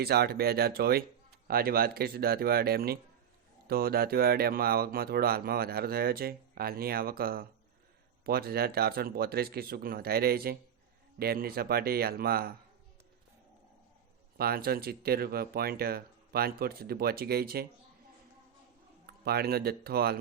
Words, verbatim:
આઠ બે હજાર ચોવીસ આજે વાત કરીશું દાંતીવાડા ડેમની। તો દાંતીવાડા ડેમમાં આવકમાં થોડો હાલમાં વધારો થયો છે। હાલની આવક પાંચ હજાર ચારસો પોત્રીસ ક્યુસેક નોંધાઈ રહી છે। ડેમની સપાટી હાલમાં પાંચસો સિત્તેર પોઈન્ટ પાંચ ફૂટ સુધી પહોંચી ગઈ છે। પાણીનો જથ્થો હાલ